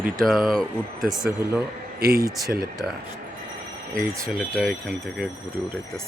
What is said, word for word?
ছবিটা উঠতেছে হলো এই ছেলেটা এই ছেলেটা এখান থেকে ঘুরে উড়াইতেছে।